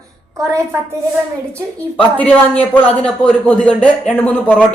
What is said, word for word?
കുറെ പത്ത് രൂപ മേടിച്ചു. ഈ പത്ത് രൂപ വാങ്ങിയപ്പോൾ അതിനൊപ്പം ഒരു കൊതി കണ്ട് രണ്ട് മൂന്ന് പൊറോട്ട